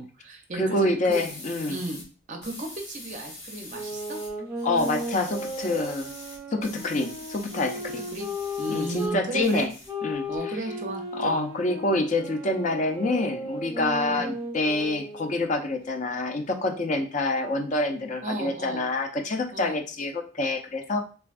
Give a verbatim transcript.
그리고 이제 음. 음. 아, 그 커피집이 아이스크림이 맛있어? 어, 마차 소프트 소프트 크림, 소프트 아이스크림. 크림? 음, 진짜 그래. 진해. 음. 어, 그래, 좋아. 어, 그리고 이제 둘째 날에는 우리가 그때 거기를 가기로 했잖아. 인터컨티넨탈 원더랜드를 가기로 어, 했잖아. 그 채석장에 지은 호텔. 그래서